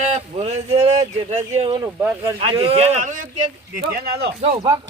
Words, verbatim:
ભોલે જરા જેઠાજી હવે ઉભા કરજો. આ દેખ્યા નાલો એક દેખ્યા નાલો જો ઉભા